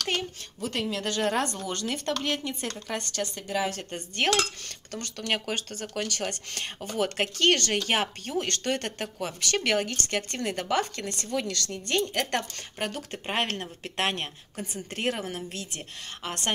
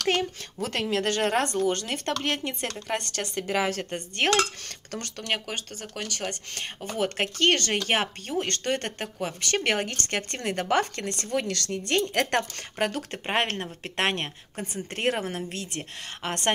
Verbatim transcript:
Вот они у меня даже разложенные в таблетнице. Я как раз сейчас собираюсь это сделать, потому что у меня кое-что закончилось. Вот, какие же я пью и что это такое. Вообще биологически активные добавки на сегодняшний день это продукты правильного питания в концентрированном виде.